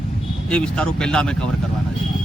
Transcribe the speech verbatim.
એ વિસ્તારો પહેલાં અમે કવર કરવાના છે.